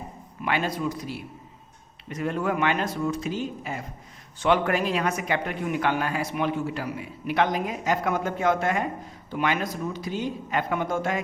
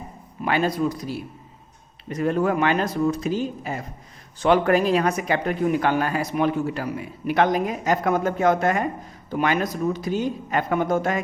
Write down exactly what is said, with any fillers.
Minus root three, इसकी value है minus root three F. Solve करेंगे, यहाँ से कैपिटल क्यू निकालना है स्मॉल क्यू के टर्म में, निकाल लेंगे। एफ का मतलब क्या होता है, तो माइनस रूट थ्री एफ का मतलब होता है